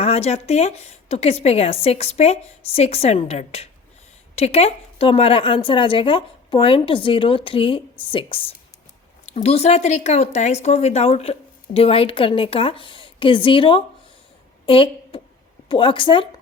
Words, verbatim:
आ जाती है तो किस पे गया, सिक्स पे, सिक्स हंड्रेड। ठीक है, तो हमारा आंसर आ जाएगा पॉइंट ज़ीरो थ्री सिक्स। दूसरा तरीका होता है इसको विदाउट डिवाइड करने का कि ज़ीरो एक अक्सर